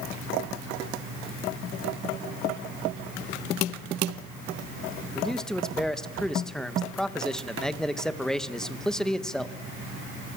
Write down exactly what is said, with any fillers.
Reduced to its barest, crudest terms, the proposition of magnetic separation is simplicity itself.